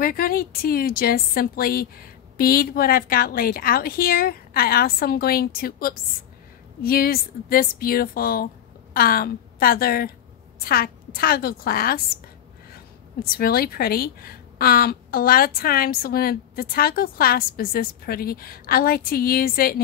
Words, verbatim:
We're going to just simply bead what I've got laid out here. I also am going to, oops, use this beautiful um, feather toggle clasp. It's really pretty. Um, a lot of times when the toggle clasp is this pretty, I like to use it and